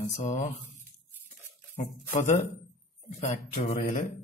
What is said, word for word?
So, മുപ്പത് factorial